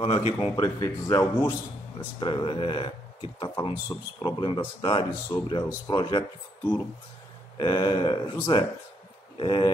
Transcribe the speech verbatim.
Falando aqui com o prefeito Zé Augusto, é, que ele está falando sobre os problemas da cidade, sobre os projetos de futuro. É, José, é,